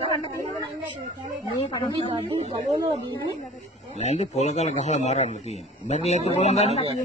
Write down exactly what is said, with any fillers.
nanti pola kalau nggak salah marah mungkin. Bagi itu pola nggak